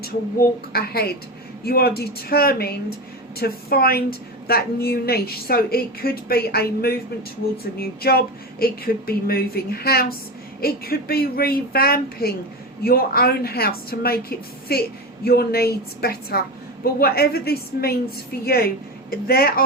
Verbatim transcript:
to walk ahead. You are determined to find that new niche. So it could be a movement towards a new job, it could be moving house, it could be revamping your own house to make it fit your needs better. But whatever this means for you, there are